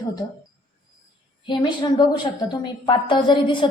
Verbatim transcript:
होतं. हे मिश्रण बघू शकता तुम्ही, पातळ जरी दिसत